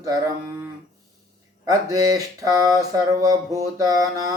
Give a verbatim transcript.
अद्वेष्टा सर्वभूतानां